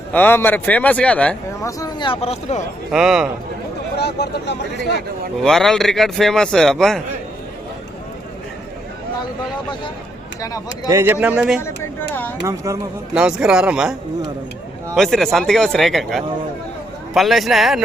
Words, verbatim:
మరి ఫేమస్ కదా, world record famous. అబ్బా ఏం చెప్పినాం నవి? నమస్కారం నమస్కారం. ఆరమ్మా వస్తురా సంతగా వస్తురా ఏకంగా పళ్ళు వేసినా